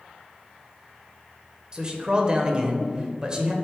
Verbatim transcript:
So she crawled down again, but she had